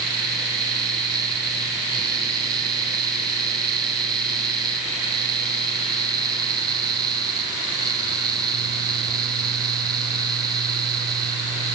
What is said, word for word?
(no speech)